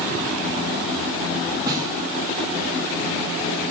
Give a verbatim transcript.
(no speech)